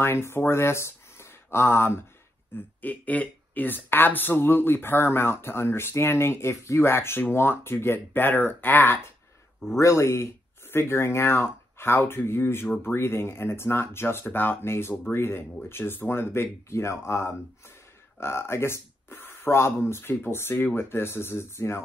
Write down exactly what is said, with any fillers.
for this. Um, it, it is absolutely paramount to understanding if you actually want to get better at really figuring out how to use your breathing. And it's not just about nasal breathing, which is one of the big, you know, um, uh, I guess problems people see with this is, is, you know,